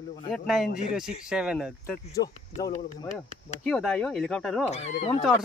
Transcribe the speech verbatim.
eight nine zero six seven हो त जो जाऊ भयो के हो दा यो हेलिकप्टर हो म पनि चढ्छु